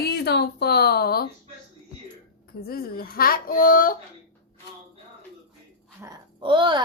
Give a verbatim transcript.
Please don't fall. Because this is hot oil. Hot oil.